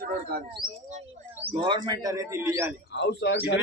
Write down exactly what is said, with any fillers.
Government అనేది ఇల్లు ఇవ్వాలి.